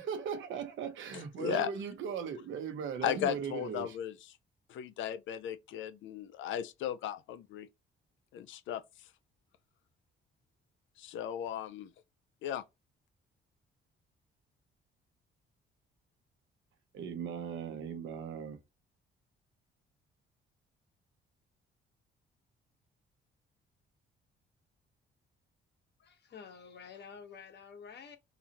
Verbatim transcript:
Whatever yeah. you call it. Amen. I got told I was pre-diabetic, and I still got hungry and stuff. So, um, yeah. Amen. Amen. All right, all right, all right.